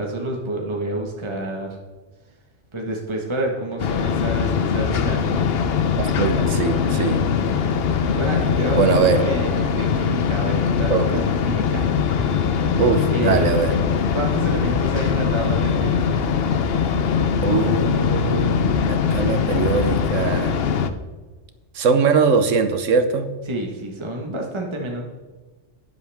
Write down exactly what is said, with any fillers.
caso los, vo- lo voy a buscar pues después para ver cómo son esas, esas dinámicas. Las reglas, sí, sí. Bueno, aquí te va Bueno, a una ver, que, que, que la voy a contar toca. porque me encanta. Uf, dale, a ver. Eh, ¿Cuántos elementos hay en la tabla periódica? Uh, la tabla periódica. Son menos de doscientos, ¿cierto? Sí, sí, son bastante menos.